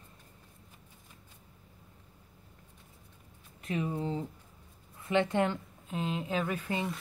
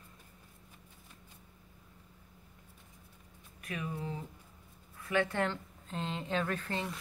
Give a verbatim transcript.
to flatten uh, everything